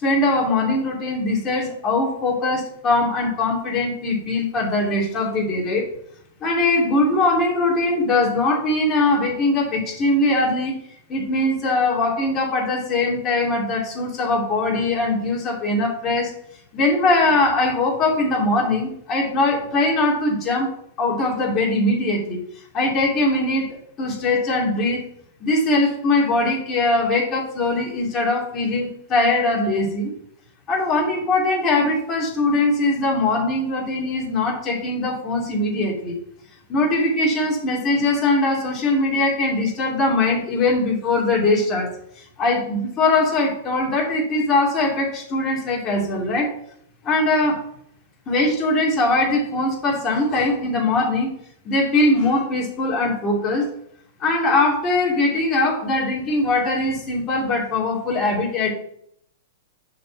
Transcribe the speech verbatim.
spend our morning routine decides how focused, calm, and confident we feel for the rest of the day, right? And a good morning routine does not mean uh, waking up extremely early. It means uh, waking up at the same time and that suits our body and gives us enough rest. When uh, I woke up in the morning, I try, try not to jump out of the bed immediately. I take a minute to stretch and breathe. This helps my body ca- wake up slowly instead of feeling tired or lazy. And one important habit for students is the morning routine is not checking the phones immediately. Notifications, messages, and uh, social media can disturb the mind even before the day starts. I before also I told that it is also affect students' life as well, right? And uh, when students avoid the phones for some time in the morning, they feel more peaceful and focused. And after getting up, the drinking water is simple but powerful habit at